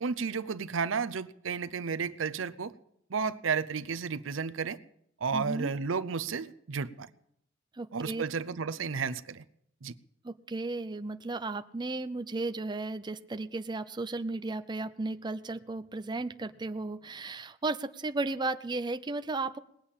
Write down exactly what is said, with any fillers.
उन चीज़ों को दिखाना जो कि कहीं न कहीं मेरे कल्चर को बहुत प्यारे तरीके से रिप्रेज़ेंट करें हुँ, और हुँ। लोग मुझसे जुड़ पाएँ और उस ओके। कल्चर को थोड़ा-सा एनहांस करें। जी। ओके, मतलब आपने मुझे जो है जिस तरीके से आप सोशल मीडिया पे अपने कल्चर को प्रेज़ेंट करते हो और सबसे बड़ी बात ये है कि मतलब आप